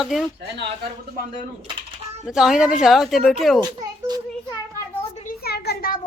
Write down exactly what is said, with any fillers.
ਸਹਿ ਨਾ ਕਰ ਪੁੱਤ ਬੰਦ ਉਹਨੂੰ। ਤਾਂ ਹੀ ਤਾਂ ਵਿਚਾਰਾ ਉੱਤੇ ਬੈਠੇ ਹੋ।